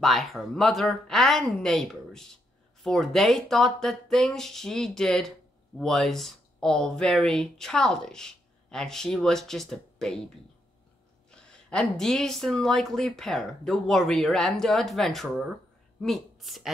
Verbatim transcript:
by her mother and neighbors, for they thought the things she did was all very childish, and she was just a baby. And these unlikely pair, the warrior and the adventurer, meet and